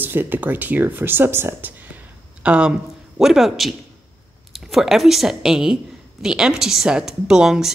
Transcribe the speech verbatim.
fit the criteria for subset. Um, what about G? For every set A, the empty set belongs